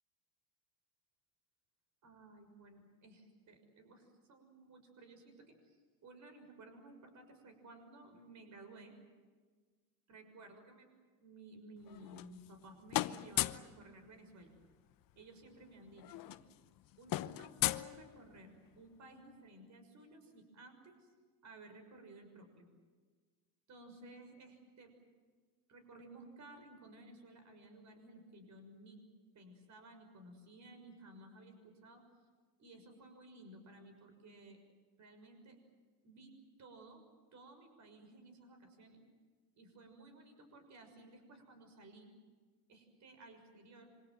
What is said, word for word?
Ay, bueno, este, eh, son muchos, pero yo siento que uno de los recuerdos más importantes fue cuando me gradué. Recuerdo que me mi mis papás me llevaron a recorrer Venezuela. Ellos siempre me han dicho: "Uno no puede recorrer un país diferente al suyo sin antes haber recorrido el propio". Entonces, este, recorrimos cada rincón de Venezuela, había lugares en los que yo ni pensaba, ni conocía, ni jamás había escuchado, y eso fue muy lindo para mí porque realmente vi todo, todo mi país en esas vacaciones y fue muy bonito porque así después cuando salí este, al exterior